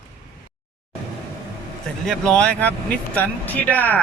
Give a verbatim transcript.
เสร็จเรียบร้อยครับนิสสันทิด้า